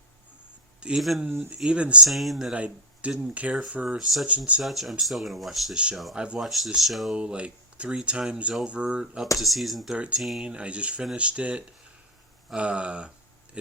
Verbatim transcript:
even even saying that I didn't care for such and such, I'm still going to watch this show. I've watched this show like three times over, up to season thirteen. I just finished it. Uh,